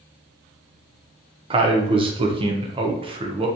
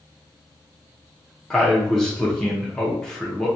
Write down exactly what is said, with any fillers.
I was looking out for looks.